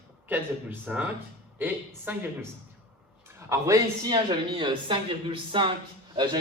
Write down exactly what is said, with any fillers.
quatre virgule cinq et cinq virgule cinq. Alors vous voyez ici, hein, j'avais mis cinq virgule cinq, euh,